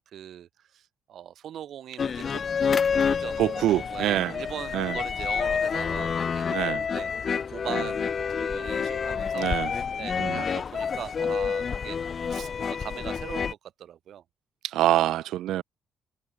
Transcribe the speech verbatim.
그 어 손오공이라는 알죠? 고쿠. 예. 예. 일본 예. 그거를 이제 영어로 해서 네. 네. 고발 뭐 이런 식으로 하면서 네. 네. 그게 보니까 아 그게 어 감회가 새로운 것 같더라고요. 아 좋네요.